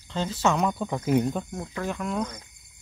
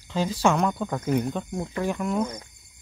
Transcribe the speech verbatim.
Kayaknya sama tuh, daging itu mau teriakan loh.